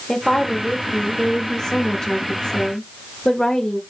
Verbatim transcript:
If I were with you, there would be so much I could say. But writing